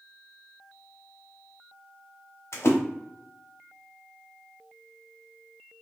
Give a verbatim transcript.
(no speech)